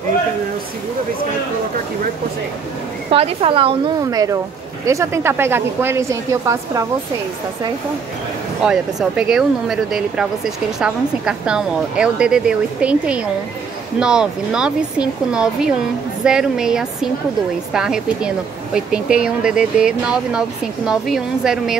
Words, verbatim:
Eita, não, segura, vez que a gente colocar aqui, vai por você. Pode falar o número? Deixa eu tentar pegar aqui com ele, gente, e eu passo pra vocês, tá certo? Olha, pessoal, eu peguei o número dele pra vocês, que eles estavam sem cartão, ó. É o D D D oito um, nove nove cinco nove um, zero seis cinco dois, tá? Repetindo, oito um, D D D nove nove cinco nove um, zero seis